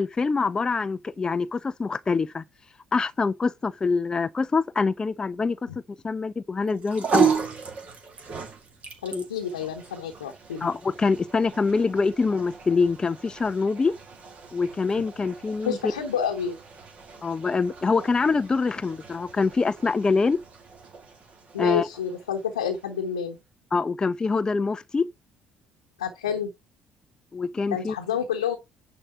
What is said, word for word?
الفيلم عبارة عن ك يعني قصص مختلفة. أحسن قصة في القصص أنا كانت عجباني قصة هشام ماجد وهنا الزاهد أوي. آه، وكان استني أكمل لك بقية الممثلين. كان في شرنوبي، وكمان كان في مين مش تاني؟ بحبه قوي. اه بقى- هو كان عامل الدور رخم بصراحة. وكان في أسماء جلال. اه, ماشي مستلطفة إلى حد ما. آه وكان في هدى المفتي، طب حلو، ده وكان انت في حافظاهم كلهم.